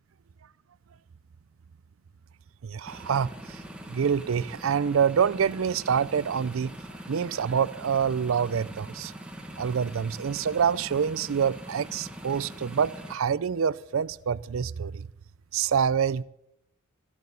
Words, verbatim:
Yeah, guilty. And uh, don't get me started on the memes about uh, logarithms. Algorithms. Instagram showing your ex post but hiding your friend's birthday story. Savage